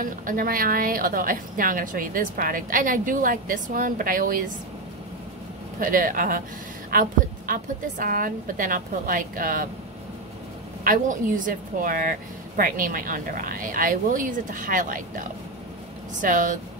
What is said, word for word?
under my eye, although I, now I'm going to show you this product. And I do like this one, but I always put it, uh, I'll put, I'll put this on, but then I'll put like, uh, I won't use it for brightening my under eye. I will use it to highlight though. So